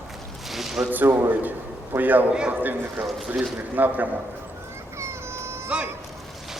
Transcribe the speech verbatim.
відпрацьовують появу противника з різних напрямок.